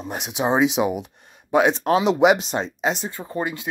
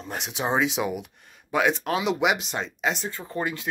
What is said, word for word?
unless it's already sold. But it's on the website, Essex Recording Studio.